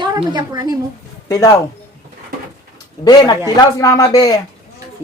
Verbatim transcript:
Para ba dyan ko na nimo? Tilaw. Be, nagtilaw si mama, be.